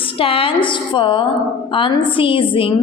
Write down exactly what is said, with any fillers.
stands for unceasing